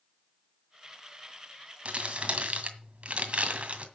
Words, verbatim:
(no speech)